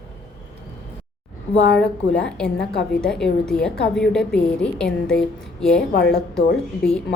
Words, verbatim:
വാഴക്കുല എന്ന കവിത എഴുതിയ കവിയുടെ പേര് എന്ത്? എ. വള്ളത്തോൾ, ബി.